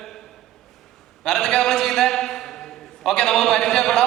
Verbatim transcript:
വേറെ എന്തൊക്കെയാ നമ്മൾ ചെയ്യുന്നത്? ഓക്കെ, നമുക്ക് പരിചയപ്പെടാം.